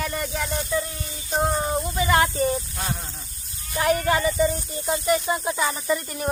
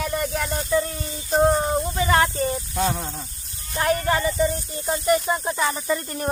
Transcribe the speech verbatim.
गेलं गेलं तरी तो उभे राहते. काही झालं तरी ती कोणतंही संकट आलं तरी ती